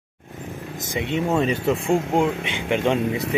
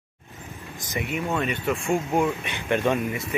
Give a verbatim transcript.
Seguimos en este fútbol, perdón, en este